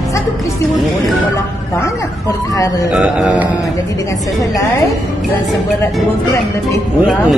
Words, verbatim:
Satu peristiwa pun adalah banyak perkara. Uh, uh. Jadi dengan sehelai dan seberat dua gram lebih kurang.